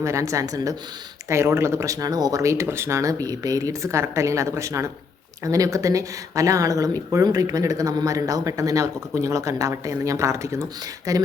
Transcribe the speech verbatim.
വരാൻ ചാൻസ് ഉണ്ട്. തൈറോയ്ഡ് ഉള്ളത് പ്രശ്നമാണ്, ഓവർ വെയ്റ്റ് പ്രശ്നമാണ്, പീരീഡ്സ് കറക്റ്റ് അല്ലെങ്കിൽ അത് പ്രശ്നമാണ്. അങ്ങനെയൊക്കെ തന്നെ പല ആളുകളും ഇപ്പോഴും ട്രീറ്റ്മെൻറ്റ് എടുക്കുന്ന അമ്മമാരുണ്ടാവും. പെട്ടെന്ന് തന്നെ അവർക്കൊക്കെ കുഞ്ഞുങ്ങളൊക്കെ ഉണ്ടാവട്ടെ എന്ന് ഞാൻ പ്രാർത്ഥിക്കുന്നു. കാര്യം